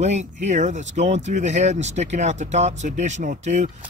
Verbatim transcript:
link here that's going through the head and sticking out the top is additional two.